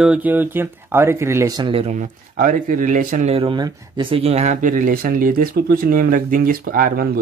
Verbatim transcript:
क्यों कि और एक रिलेशन ले रहा हूँ मैं और एक रिलेशन ले रहा हूँ मैं जैसे कि यहाँ पे रिलेशन लिए थे, इसको कुछ नेम रख देंगे, इसको आर वन